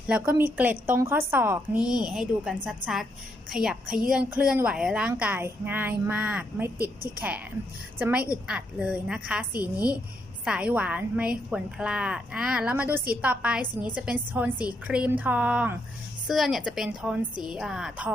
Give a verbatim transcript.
แล้วก็มีเกล็ดตรงข้อศอกนี่ให้ดูกันชัดๆขยับเขยื้อนเคลื่อนไหวร่างกายง่ายมากไม่ติดที่แขนจะไม่อึดอัดเลยนะคะสีนี้สายหวานไม่ควรพลาดอ่าแล้วมาดูสีต่อไปสีนี้จะเป็นโทนสีครีมทองเสื้อเนี่ยจะเป็นโทนสีอ่าทอง